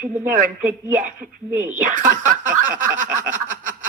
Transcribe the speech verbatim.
in the mirror and said, yes, it's me.